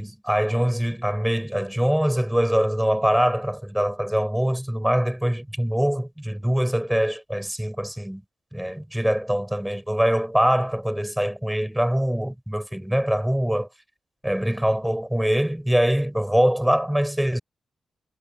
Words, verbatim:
Aí de onze a meia, de onze a duas horas eu dou uma parada para ajudar ela a fazer almoço e tudo mais. Depois, de novo, de duas até as as cinco, assim, é, diretão também. De novo, aí eu paro para poder sair com ele para rua, com meu filho, né, para rua, é, brincar um pouco com ele. E aí eu volto lá para umas seis